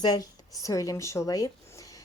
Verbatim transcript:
güzel söylemiş olayım.